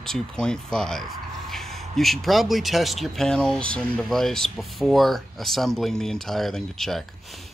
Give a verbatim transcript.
two point five. You should probably test your panels and device before assembling the entire thing to check.